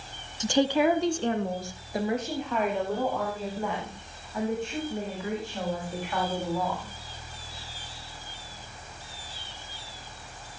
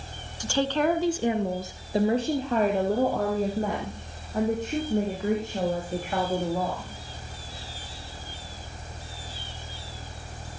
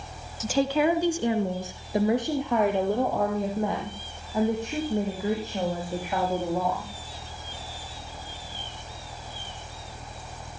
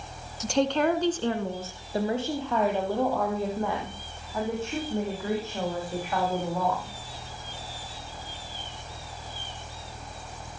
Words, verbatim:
To take care of these animals, the merchant hired a little army of men, and the troop made a great show as they traveled along.